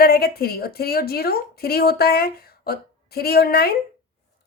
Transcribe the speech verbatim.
रहेगा थ्री, और थ्री और जीरो थ्री होता है, और थ्री और नाइन